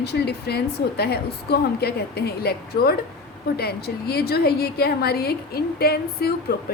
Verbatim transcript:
Potential difference होता है उसको हम क्या कहते हैं, इलेक्ट्रोड पोटेंशियल। ये जो है ये क्या हमारी एक इंटेंसिव प्रॉपर्टी